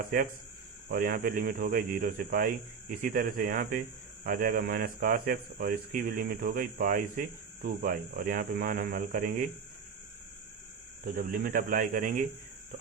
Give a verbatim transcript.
X और यहाँ पे लिमिट हो गई जीरो से पाई। इसी तरह से यहाँ पे आ जाएगा माइनस कास एक्स और इसकी भी लिमिट हो गई पाई से टू पाई। और यहाँ पे मान हम हल करेंगे तो जब लिमिट अप्लाई करेंगे